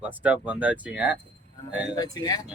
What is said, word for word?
Bus stop வந்தாச்சுங்க.